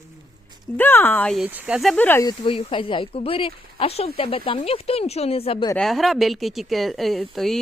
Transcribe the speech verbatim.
Даєчка, забираю твою хазяйку, бери. А що в тебе там? Ніхто нічого не забере, грабельки тільки е, то, і